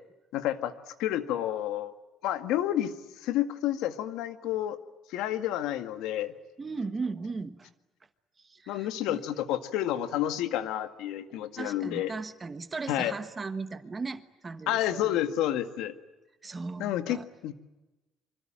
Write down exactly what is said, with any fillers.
なんかやっぱ作ると、まあ料理すること自体そんなにこう嫌いではないので、うんうんうんまあ、むしろちょっとこう作るのも楽しいかなっていう気持ちなので、確かに確かにストレス発散みたいなね、はい、感じです、ね。あ、そうですそうです。そう。なので結構